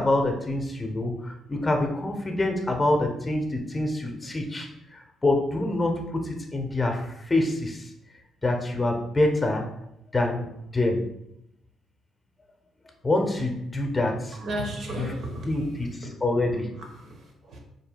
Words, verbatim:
about the things you know. You can be confident about the things, the things you teach, but do not put it in their faces that you are better than them. Once you do that, That's true. you've gained it already.